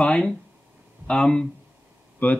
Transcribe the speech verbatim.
fine, um, but